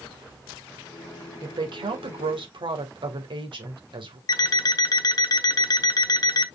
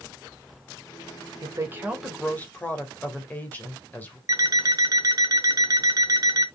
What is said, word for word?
If they count the gross product of an agent as